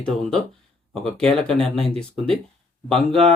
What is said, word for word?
ఉందో ఒక కీలక నిర్ణయం తీసుకుంది. బంగారు